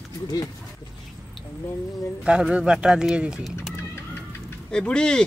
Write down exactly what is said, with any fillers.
बुढ़ी बाटा दिए दी थी ए बुढ़ी